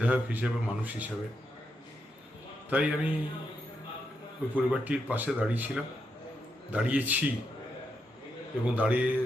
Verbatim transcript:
বিধায়ক হিসেবে, মানুষ হিসেবে। তাই আমি ওই পরিবারটির পাশে দাঁড়িয়েছিলাম, দাঁড়িয়েছি এবং দাঁড়িয়ে